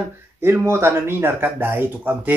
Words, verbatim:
ilmoota naniin harkadhaa tuqamtee